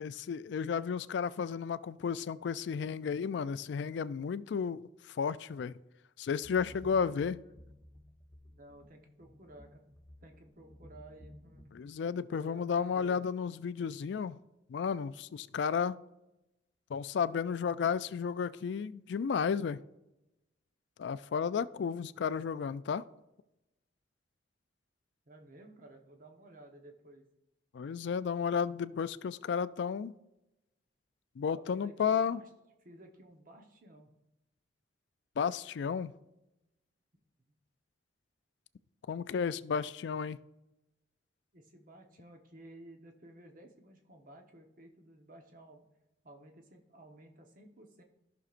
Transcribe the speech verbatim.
Esse, eu já vi uns caras fazendo uma composição com esse rengue aí, mano. Esse rengue é muito forte, velho. Não sei se tu já chegou a ver. Não, tem que procurar, cara. Tem que procurar aí. Pois é, depois vamos dar uma olhada nos videozinhos. Mano, os, os caras estão sabendo jogar esse jogo aqui demais, velho. Tá fora da curva os caras jogando, tá? É mesmo, cara? Eu vou dar uma olhada depois. Pois é, dá uma olhada depois que os caras estão botando Fiz aqui um, pra bas- fiz aqui um bastião. Bastião. Como que é esse Bastião aí? Esse bastião aqui, nos primeiros dez segundos de combate, o efeito do bastião aumenta, cem- aumenta cem por cento.